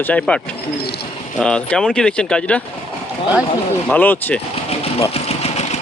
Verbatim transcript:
চাই পাট কেমন কি দেখছেন কাজটা? ভালো হচ্ছে। বাহ।